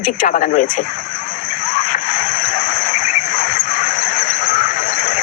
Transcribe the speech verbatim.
বাণিজ্যিক চা বাগান রয়েছে।